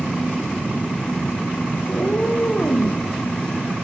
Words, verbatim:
(no speech)